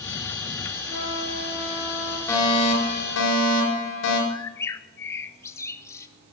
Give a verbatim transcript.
(no speech)